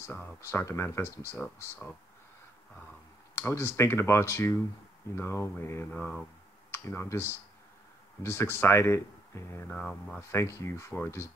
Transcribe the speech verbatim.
uh, start to manifest themselves. So um, I was just thinking about you, you know, and, um, you know, I'm just, I'm just excited. And um, I thank you for just